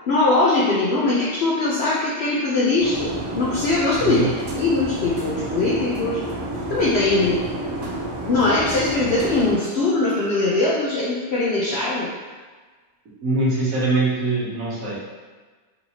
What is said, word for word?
Não há lógica nenhuma. Em que é que estão a pensar que querem fazer isto? Não percebo. Eles também têm filhos, têm filhos políticos, também têm, não é? Vocês querem dizer, têm um futuro na família deles, é que querem deixar? Muito sinceramente, não sei.